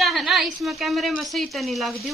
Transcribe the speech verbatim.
है ना, इसमें कैमरे में सही तो नहीं लग दी।